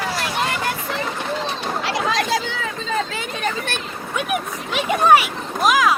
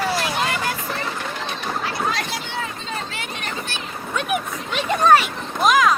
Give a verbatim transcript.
I can hide everywhere. We're gonna abandon everything. We can, we can like walk.